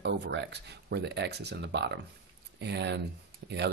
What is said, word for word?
over x, where the x is in the bottom. And you know,